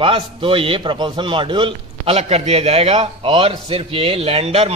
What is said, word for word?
पास, तो ये propulsion module अलग कर दिया जाएगा और सिर्फ ये लैंडर